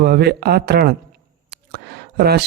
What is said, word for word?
હવે આ ત્રણ રાશિ